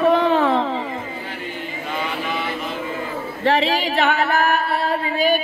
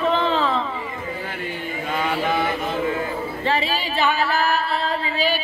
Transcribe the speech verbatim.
दरी झाला अविवेक